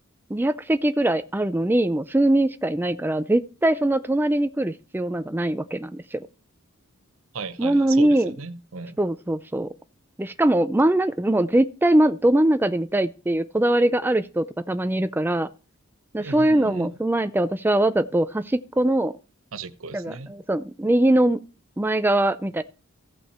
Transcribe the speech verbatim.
にひゃく席ぐらいあるのに、もう数人しかいないから、絶対そんな隣に来る必要なんかないわけなんですよ。なはいはい。そうですよのに、ね。うん。そうそうそう。で、しかも真ん中、もう絶対、ま、ど真ん中で見たいっていうこだわりがある人とかたまにいるから、だうんうんうそういうのもん。踏まえて私はわざと端っこの、端っこでなんか、すね。その、右の前側みたい